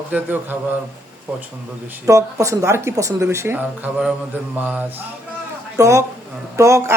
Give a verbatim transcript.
জাতীয় খাবার পছন্দ বেশি। টক পছন্দ, আর কি পছন্দ বেশি? আর খাবারের মধ্যে মাছ, টক টক